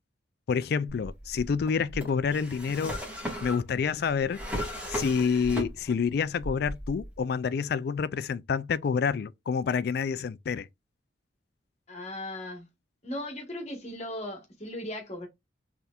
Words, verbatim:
Por ejemplo, si tú tuvieras que cobrar el dinero, me gustaría saber si, si lo irías a cobrar tú o mandarías a algún representante a cobrarlo, como para que nadie se entere. Ah, no, yo creo que sí lo, sí lo iría a cobrar.